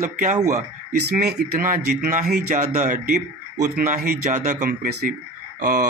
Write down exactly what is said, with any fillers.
मतलब क्या हुआ, इसमें इतना जितना ही ज़्यादा डिप उतना ही ज़्यादा कंप्रेसिव।